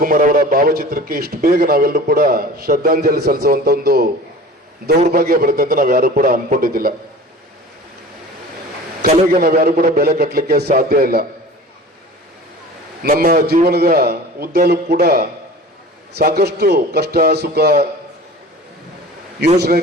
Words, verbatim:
ಕುಮಾರ್ ಅವರ ಭಾವಚಿತ್ರಕ್ಕೆ ಇಷ್ಟು ಬೇಗ ನಾವೆಲ್ಲರೂ ಕೂಡ ಶ್ರದ್ಧಾಂಜಲಿ ಸಲ್ಲಿಸುವಂತ ಒಂದು ದೌರ್ಭಾಗ್ಯ ಬರುತ್ತೆ ಅಂತ ನಾವ್ಯಾರು ಕೂಡ ಅನ್ಕೊಂಡಿದ್ದಿಲ್ಲ. ಕಲೆಗೆ ನಾವ್ಯಾರು ಕೂಡ ಬೆಲೆ ಕಟ್ಟಲಿಕ್ಕೆ ಸಾಧ್ಯ ಇಲ್ಲ. ನಮ್ಮ ಜೀವನದ ಉದ್ದಲೂ ಕೂಡ ಸಾಕಷ್ಟು ಕಷ್ಟ ಸುಖ ಯೋಚನೆ